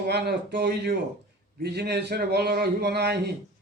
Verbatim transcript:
ଭଗବାନ ନଷ୍ଟ ହୋଇଯିବ ବିଜନେସ୍ରେ ଭଲ ରହିବ ନାହିଁ।